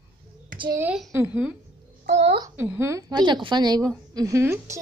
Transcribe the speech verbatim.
J. Mhm. O. Mhm. Wacha kufanya hivyo. Mhm.